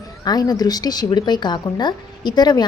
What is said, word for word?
ఆయన దృష్టి శివుడిపై కాకుండా ఇతర